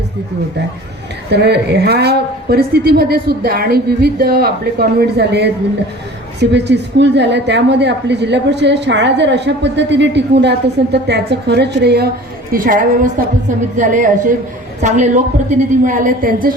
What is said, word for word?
स्थिती होत आहे. तर ह्या परिस्थितीमध्ये सुद्धा आणि विविध आपले कॉन्व्हेंट झाले, सीबीएसई स्कूल झालं, त्यामध्ये आपली जिल्हा परिषद शाळा जर अशा पद्धतीने टिकून राहत असेल तर त्याचं खरं श्रेय ती शाळा व्यवस्थापन समिती झाले, असे चांगले लोकप्रतिनिधी मिळाले, त्यांचं